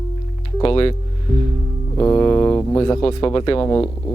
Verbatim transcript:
Коли е, ми заходили з побратимами